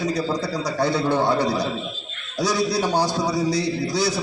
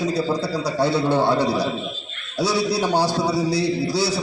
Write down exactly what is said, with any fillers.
ನಿಮಗೆ ಬರ್ತಕ್ಕಂಥ ಕಾಯಿಲೆಗಳು ಆಗೋದಿಲ್ಲ. ಅದೇ ರೀತಿ ನಮ್ಮ ಆಸ್ಪತ್ರೆಯಲ್ಲಿ ಹೃದಯ